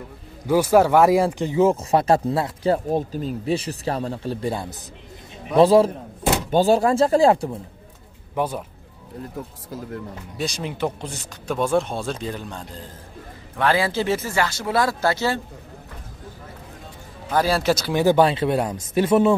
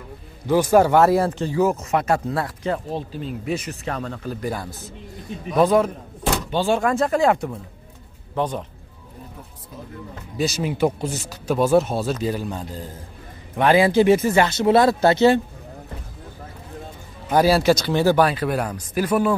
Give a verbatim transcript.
Do'stlar, variantga yo'q, faqat naqdga olti ming besh yuz kamini qilib beramiz. Bozor bozor qancha qilyapti buni? Bozor ellik to'qqiz qilib bermoqman. besh ming to'qqiz yuz qilibdi bozor, hozir berilmadi. Variantga bersangiz yaxshi bo'lardi, aka. Variantga chiqmaydi, bank qilib beramiz. Telefon